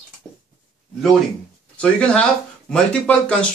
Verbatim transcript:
loading. So you can have multiple constraints